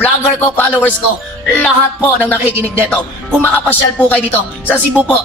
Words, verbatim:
vlogger ko, followers ko, lahat po ng nakikinig nito. Kung makapasyal po kayo dito sa Cebu po,